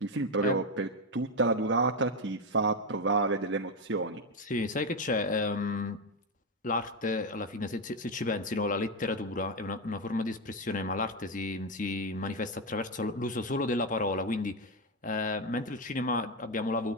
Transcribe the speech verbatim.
Il film Eh, proprio per tutta la durata ti fa provare delle emozioni. sì, sai che c'è? Ehm, l'arte, alla fine, se, se- se ci pensi, no, la letteratura è una, una forma di espressione, ma l'arte si, si manifesta attraverso l'uso solo della parola. Quindi, eh, mentre il cinema abbiamo la voce,